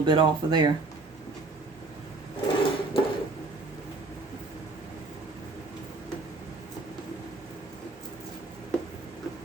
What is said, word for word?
bit off of there.